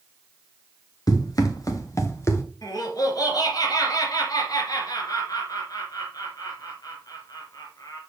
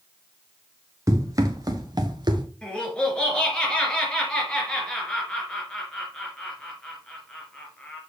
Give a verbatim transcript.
(no speech)